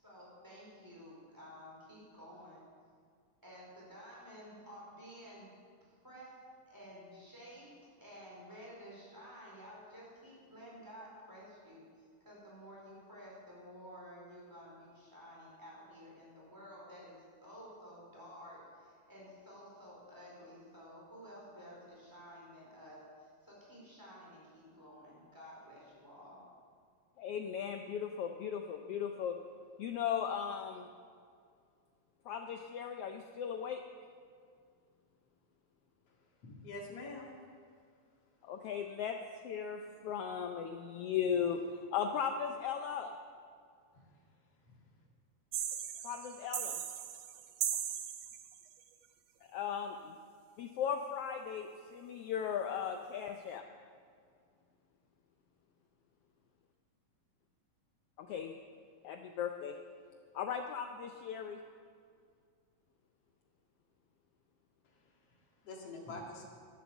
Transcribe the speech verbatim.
So thank you. Um, keep going. As the diamonds are being pressed and shaped and ready to shine, y'all just keep letting God press you. Because the more you press, the more you're going to be shining out here in the world that is so, so dark and so, so ugly. So who else better to shine than us? So keep shining and keep glowing. God bless you all. Amen. Beautiful, beautiful, beautiful. You know, um, Prophetess Sherry, are you still awake? Yes, ma'am. Okay, let's hear from you. Uh, Prophetess Ella. Prophetess Ella. Um, before Friday, send me your uh, cash app. Okay, happy birthday. All right, Prophetess Sherry. Listen, if I could